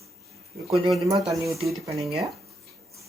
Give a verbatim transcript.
கொஞ்சம் கொஞ்சமாக தண்ணி ஊற்றி ஊற்றி பண்ணிங்க.